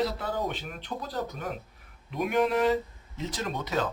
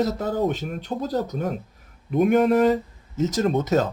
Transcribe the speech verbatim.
따라오시는 초보자분은 노면을 읽지를 못해요.